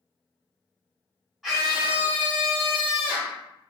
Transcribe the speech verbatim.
(no speech)